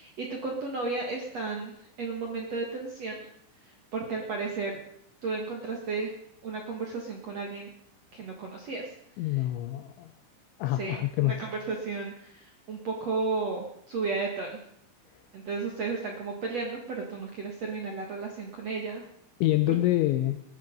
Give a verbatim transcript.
Y tú con tu novia están en un momento de tensión porque al parecer tú encontraste una conversación con alguien que no conocías. No. Ajá, sí, una conversación un poco subida de tono. Entonces ustedes están como peleando, pero tú no quieres terminar la relación con ella. ¿Y en dónde,